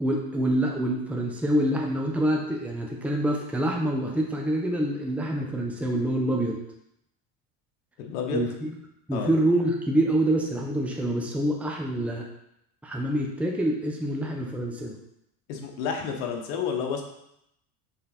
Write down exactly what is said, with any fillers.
ولا والفرنساوي اللحن لو انت بقى يعني هتتكلم بقى في كلحمه وهتدفع كده كده اللحن الفرنساوي اللي هو الابيض. الابيض وفي وفي اه الروم الكبير قوي ده بس لحمته مش حلوه، بس هو احلى حمام يتاكل اسمه اللحم الفرنساوي. اسمه لحم فرنساوي ولا هو